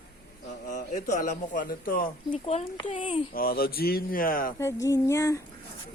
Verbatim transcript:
Uh, uh, ito, alam mo kung ano to? Hindi ko alam to eh. Oh, Roginia. Roginia.